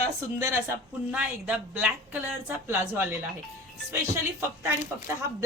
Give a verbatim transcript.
सुंदर असा पुन्हा एकदा ब्लॅक कलरचा प्लाझो आलेला आहे. स्पेशली फक्त आणि फक्त हा